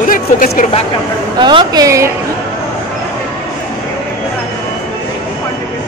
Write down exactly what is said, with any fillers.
उधर फोकस करो back camera. Okay